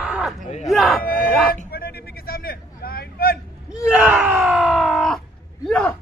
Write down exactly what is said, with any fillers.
या बड़े डिब्बी के सामने लाइन बंद या या